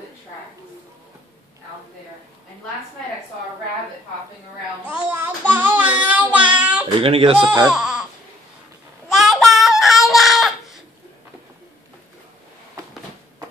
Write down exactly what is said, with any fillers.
tracks out there. And last night I saw a rabbit hopping around. Are you going to get us a pet?